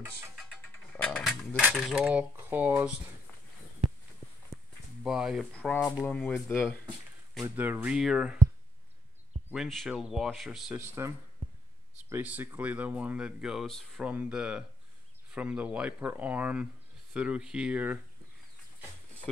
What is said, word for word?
Um, this is all caused by a problem with the with the rear windshield washer system. It's basically the one that goes from the from the wiper arm through here